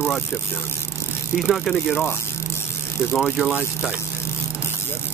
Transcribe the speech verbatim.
rod tip down. He's not going to get off as long as your line's tight.